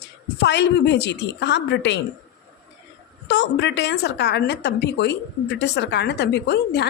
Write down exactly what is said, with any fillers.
File भी भेजी थी, कहाँ, ब्रिटेन। तो ब्रिटेन सरकार ने तब भी कोई ब्रिटिश सरकार ने तब भी कोई ध्यान